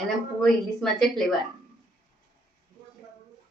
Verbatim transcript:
Ayan po, ilis matcha flavor.